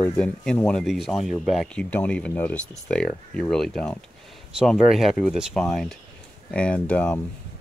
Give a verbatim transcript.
then in one of these on your back, you don't even notice it's there. You really don't. So I'm very happy with this find, and um,